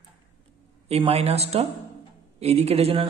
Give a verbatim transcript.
এই মাইনাসটা এইদিকে রেজোন্যান্স